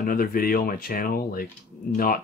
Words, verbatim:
another video on my channel, like not